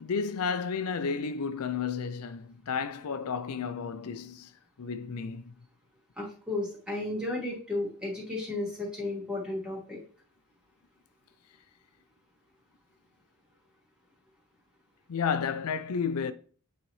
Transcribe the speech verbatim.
This has been a really good conversation. Thanks for talking about this with me. Of course, I enjoyed it too. Education is such an important topic. Yeah, definitely will.